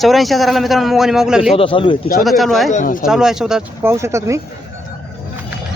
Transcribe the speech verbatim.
चौऱ्याऐंशी हजाराला मित्रांनो मोगाने मागू लागले. सौदा चालू आहे सौदा चालू आहे चालू आहे सौदा पाहू शकता तुम्ही.